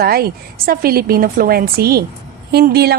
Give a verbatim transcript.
sa Filipino fluency. Hindi lang